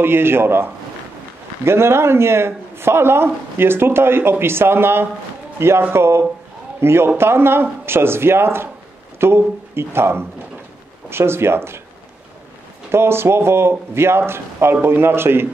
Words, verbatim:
jeziora. Generalnie fala jest tutaj opisana jako miotana przez wiatr tu i tam. Przez wiatr. To słowo wiatr, albo inaczej